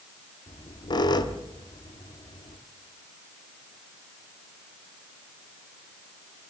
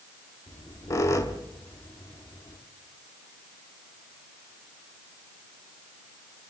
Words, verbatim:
(no speech)